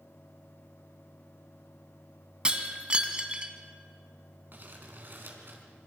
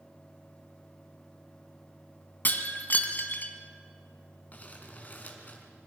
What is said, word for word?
(no speech)